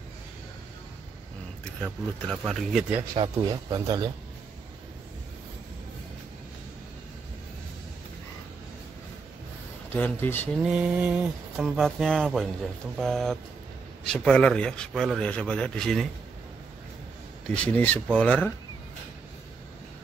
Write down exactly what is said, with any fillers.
tiga puluh delapan ringgit ya satu ya bantal ya. Dan di sini tempatnya apa ini ya? Tempat spoiler ya, spoiler ya sahabat ya di sini. Di sini spoiler.